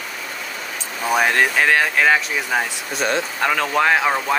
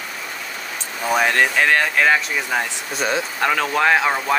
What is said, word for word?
Oh, it, it, it actually is nice. Is it? I don't know why or why.